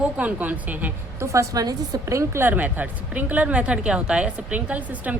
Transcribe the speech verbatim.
वो कौन कौन से हैं? तो first one is sprinkler method. Sprinkler method क्या होता है? Sprinkle system